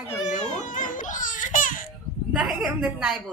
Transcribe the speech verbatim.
घेऊन देऊ नाही घेऊन देत नाही बोल